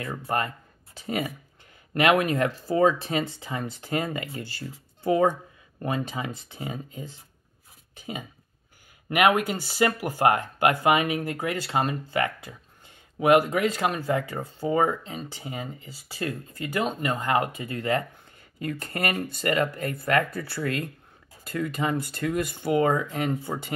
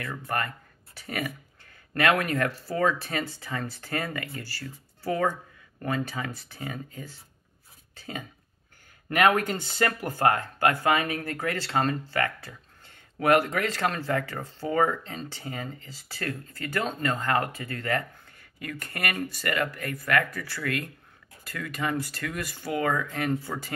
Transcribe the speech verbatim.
by ten. Now when you have four tenths times ten, that gives you four. one times ten is ten. Now we can simplify by finding the greatest common factor. Well, the greatest common factor of four and ten is two. If you don't know how to do that, you can set up a factor tree. two times two is four, and for ten,